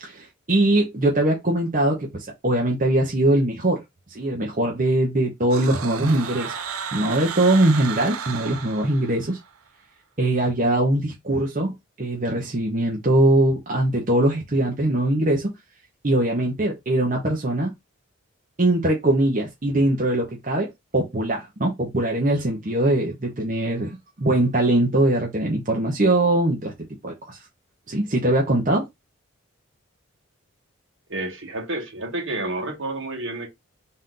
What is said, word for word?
Y yo te había comentado que pues obviamente había sido el mejor, ¿sí? El mejor de, de todos los nuevos ingresos, no de todos en general, sino de los nuevos ingresos. Eh, había dado un discurso eh, de recibimiento ante todos los estudiantes de nuevo ingreso y obviamente era una persona, entre comillas, y dentro de lo que cabe, popular, ¿no? Popular en el sentido de, de tener buen talento, de retener información y todo este tipo de cosas. ¿Sí? ¿Sí te había contado? Eh, fíjate, fíjate que no recuerdo muy bien de